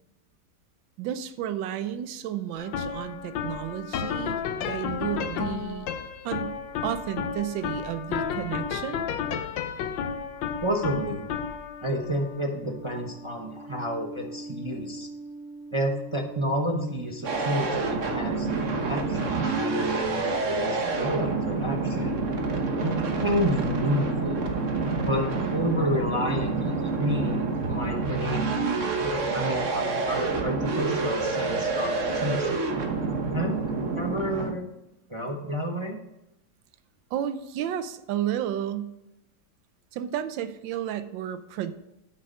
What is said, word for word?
Does relying so much on technology dilute the un- authenticity of the connection? Possibly. I think it depends on how it's used. If technology is a tool to enhance connection rather than replace real interaction, it can be meaningful. But over-relying on screen might create an artificial sense of intimacy. Have you ever felt that way? Oh, yes, a little. Sometimes I feel like we're pro-